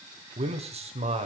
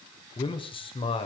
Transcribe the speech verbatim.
We must smile.